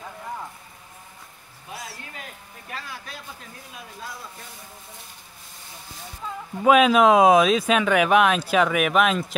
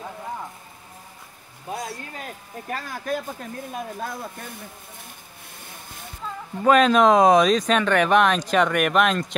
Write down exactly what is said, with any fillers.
Bueno, dicen revancha, revancha.